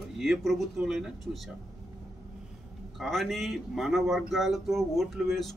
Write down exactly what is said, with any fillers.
ఏ ప్రభుత్వంలోనైనా చూసాం. కానీ మన వర్గాలతో ఓట్లు వేసుకు